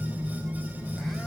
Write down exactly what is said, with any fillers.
(no speech)